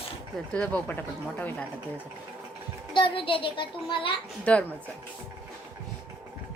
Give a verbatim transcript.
तर तुझा भाऊ पटापट मोठा होईल आता तुझ्यासाठी. दर दे दे का तुम्हाला? दर मग